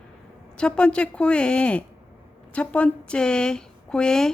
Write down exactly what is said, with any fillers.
첫 번째 코에 첫 번째 코에